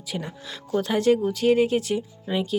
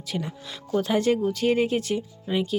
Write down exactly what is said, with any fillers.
থাকছে না, কোথায় যে গুছিয়ে রেখেছে, মানে কি